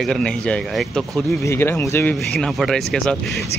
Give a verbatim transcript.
अगर नहीं जाएगा, एक तो खुद भी भीग रहा है, मुझे भी भीगना पड़ रहा है इसके साथ।